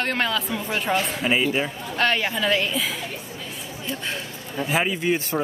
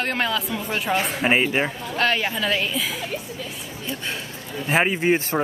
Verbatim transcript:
I'll get my last one before the trials. An eight there? Uh, yeah, another eight. Yep. How do you view the sort of